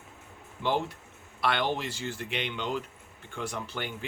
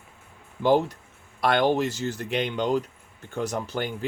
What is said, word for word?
mode. I always use the game mode because I'm playing